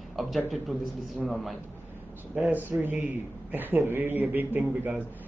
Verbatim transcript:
objected to this decision of mine. So that's really, really a big thing, because